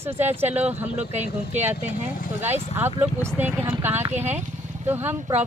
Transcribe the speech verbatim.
सोचा चलो हम लोग कहीं घूम के आते हैं। तो गाइस आप लोग पूछते हैं कि हम कहाँ के हैं, तो हम